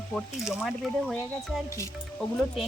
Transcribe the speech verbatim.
ভর্তি জমাট বেঁধে হয়ে গেছে আর কি, ওগুলো টেনে